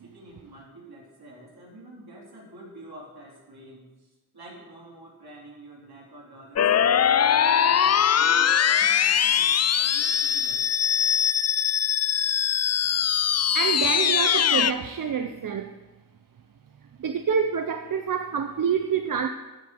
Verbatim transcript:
sitting in multiplexes, everyone gets a good view of the screen, like Momo training your neck or dolly. And then there's the projection itself. Digital projectors have completely transformed